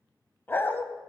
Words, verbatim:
(no speech)